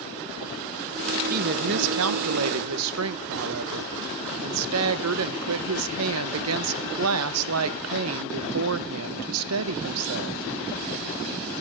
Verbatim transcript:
He had miscalculated his strength, however, and staggered and put his hand against a glass-like pane before him to steady himself.